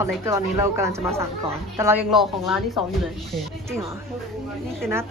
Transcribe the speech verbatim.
เล็กตอนนี้เรากำลังจะมาสั่งก่อนแต่เรายังรอของร้านที่สองอยู่เลยจริงเหรอนี่คือหน้า